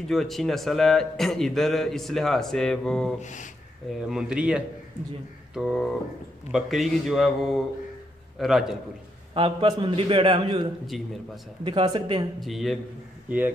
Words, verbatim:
जो अच्छी नस्ल है इधर इस लिहाज से वो मुंदरी है जी। तो बकरी की जो है वो राजनपुरी। आपके पास मुंदरी भेड़ है मौजूद? जी मेरे पास है। दिखा सकते हैं जी। ये ये